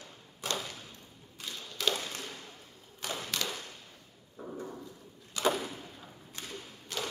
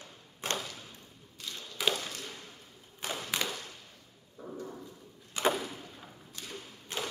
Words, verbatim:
(no speech)